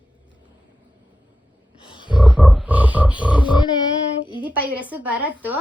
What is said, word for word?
ఇది pi dress ಬರತ್ತು